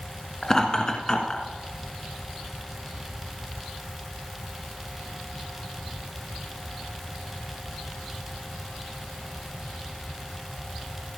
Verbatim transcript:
(no speech)